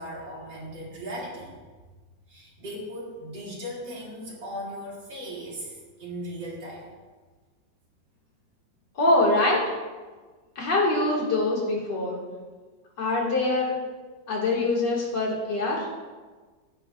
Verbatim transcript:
our augmented reality. They put digital things on your face in real time. Oh, right. I have used those before. Are there other users for A R?